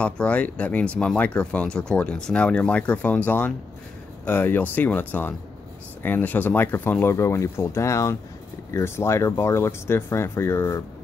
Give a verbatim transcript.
top right, that means my microphone's recording. So now when your microphone's on, uh, you'll see when it's on. And it shows a microphone logo when you pull down. Your slider bar looks different for your